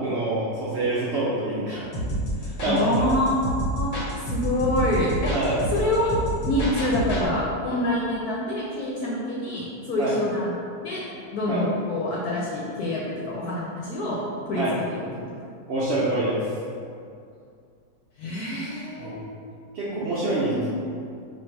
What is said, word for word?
僕のそのセールストークというか。ああ、すごい。え、それを日中だからオンライン面談で経営者向けにそういう商談でどんどんこう新しい契約とかお話を取り付けていく。おっしゃる通りです。結構面白いんですよ。